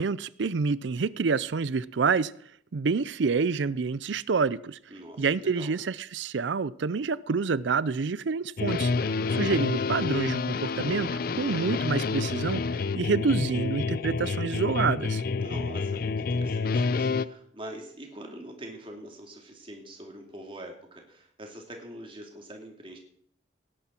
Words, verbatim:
equipamentos permitem recriações virtuais bem fiéis de ambientes históricos. E a Nossa, legal. inteligência artificial também já cruza dados de diferentes fontes, sugerindo padrões de comportamento com muito mais precisão e reduzindo interpretações isoladas. Nossa, muito interessante. Mas e quando não tem informação suficiente sobre um povo ou época? Essas tecnologias conseguem preencher